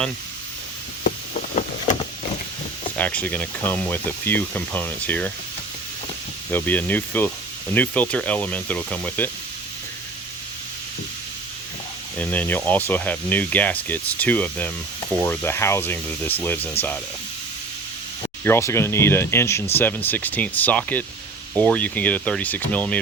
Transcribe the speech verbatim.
It's actually going to come with a few components here. There'll be a new fil a new filter element that'll come with it. And then you'll also have new gaskets, two of them, for the housing that this lives inside of. You're also going to need an inch and seven sixteenths socket, or you can get a thirty-six millimeter